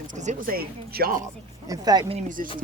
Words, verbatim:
because it was a job. In fact, many musicians